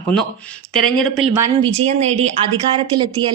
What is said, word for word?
ക്കുന്നു. തെരഞ്ഞെടുപ്പിൽ വൻ വിജയം നേടി അധികാരത്തിലെത്തിയ